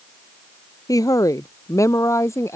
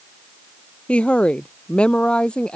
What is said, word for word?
He hurried, memorizing